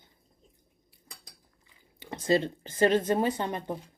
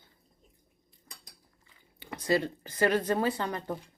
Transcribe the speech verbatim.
Серед зими саме то.